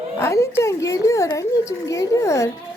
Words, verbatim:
Alican geliyor anneciğim, geliyor.